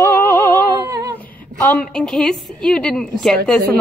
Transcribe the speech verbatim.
Um, in case you didn't get this in the